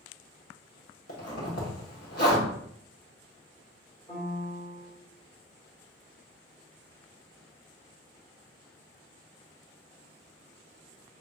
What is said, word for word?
(no speech)